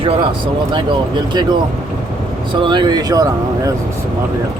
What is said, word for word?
Jeziora, solonego, wielkiego solonego jeziora, no Jezus Maria.